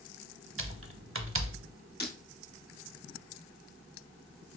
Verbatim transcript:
(no speech)